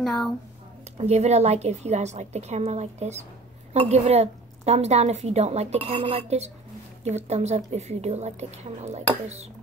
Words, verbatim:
No. Give it a like if you guys like the camera like this. No, give it a thumbs down if you don't like the camera like this. Give it a thumbs up if you do like the camera like this.